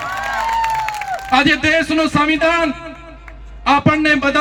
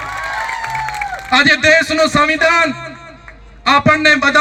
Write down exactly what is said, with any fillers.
આજે દેશનું સંવિધાન આપણને બધા